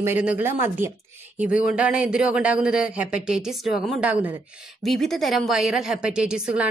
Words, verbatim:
മരുന്നുകൾ, മദ്യം ഇവ കൊണ്ടാണ് എന്ത് രോഗം ഉണ്ടാകുന്നത്? ഹെപ്പറ്റൈറ്റിസ് രോഗം ഉണ്ടാകുന്നത്. വിവിധ തരം വൈറൽ ഹെപ്പറ്റൈറ്റിസുകളാണ്